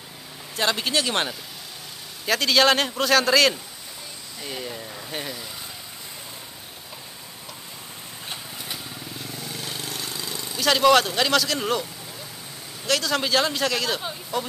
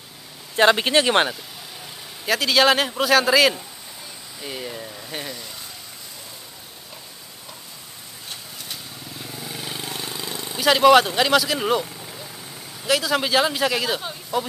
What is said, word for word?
Cara bikinnya gimana tuh? Hati-hati di jalan ya, perlu saya anterin. Iya. Bisa dibawa tuh, nggak dimasukin dulu. Nggak, itu sambil jalan bisa kayak gitu. Oh,